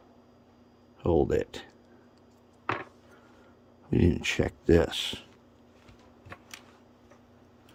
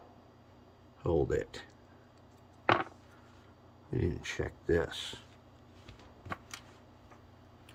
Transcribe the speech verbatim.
Hold it. We didn't check this.